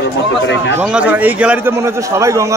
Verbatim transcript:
গঙ্গাচড়া এই গ্যালারিতে মনে হচ্ছে সবাই গঙ্গা